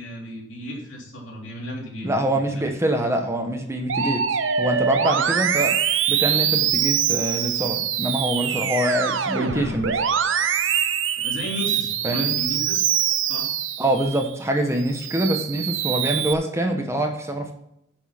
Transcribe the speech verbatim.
بي بيقفل الثغرة، بيعمل لها لأ mitigate. هو مش بيقفلها، لأ هو مش بيmitigate، هو أنت بقى بعد كده أنت بتعمل إن أنت بتmitigate للثغرة، إنما هو مالوش علاقة، هو exploitation بس. زي Nessus، فاهم؟ قريب من Nessus صح؟ آه بالضبط، حاجة زي Nessus كده، بس Nessus هو بيعمل اللي هو scan وبيطلع لك في ثغرة